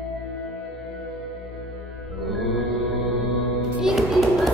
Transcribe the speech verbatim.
तीन तीन